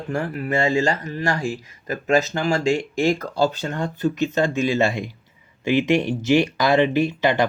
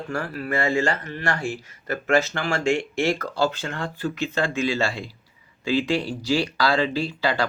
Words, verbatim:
मिळालेला नाही. तर प्रश्नामध्ये एक ऑप्शन हा चुकीचा दिलेला आहे. तर इथे जे आर डी टाटा